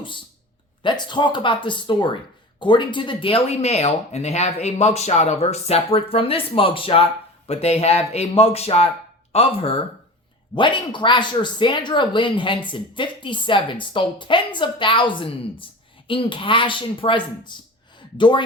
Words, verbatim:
Let's talk about the story. According to the Daily Mail, and they have a mugshot of her, separate from this mugshot, but they have a mugshot of her. Wedding crasher Sandra Lynn Henson, fifty-seven, stole tens of thousands in cash and presents during